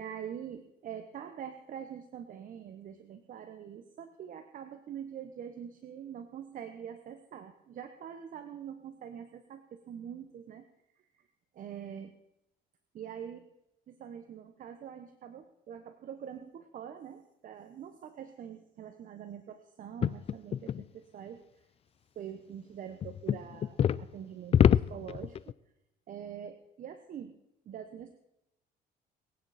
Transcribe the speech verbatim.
E aí, é, tá aberto pra gente também, eles deixam bem claro isso, só que acaba que no dia a dia a gente não consegue acessar. Já quase os alunos não conseguem acessar, porque são muitos, né? É, e aí, principalmente no caso, a gente acaba, eu acabo procurando por fora, né? Pra, não só questões relacionadas à minha profissão, mas também questões pessoais, foi o que me fizeram procurar atendimento psicológico. É, e assim, das minhas